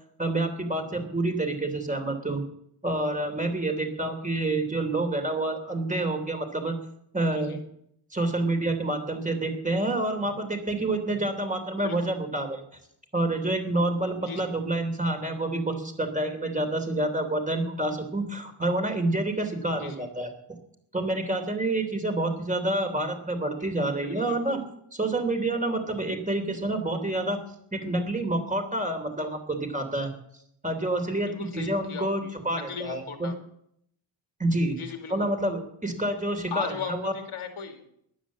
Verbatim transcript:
मैं आपकी बात से पूरी तरीके से सहमत हूँ और मैं भी ये देखता हूँ कि जो लोग हैं ना वो अंधे हो के मतलब अ, सोशल मीडिया के माध्यम से देखते हैं और वहाँ पर देखते हैं कि वो इतने ज़्यादा मात्रा में वज़न उठा रहे हैं। और जो एक नॉर्मल जी, जी। पतला-दुबला इंसान है वो भी कोशिश करता है कि मैं ज़्यादा से ज़्यादा वज़न उठा सकूँ और वो ना इंजरी का शिकार जी, हो जी। जाता है। तो मेरे ख्याल से ना ये चीज़ें बहुत ही ज़्यादा भारत में बढ़ती जा रही है और ना सोशल मीडिया ना मतलब एक तरीके से ना बहुत ही ज़्यादा एक नकली मखौटा मतलब हमको दिखाता है। अ, जो असलियत की बिल्कुल चीज़ें सही किया उनको आपने, छुपा नकली देता है। तो मुखौटा। जी, जी, जी, तो ना बिल्कुल। मतलब इसका जो शिकार आज है वो ना वो आपको आप दिख रहा है कोई?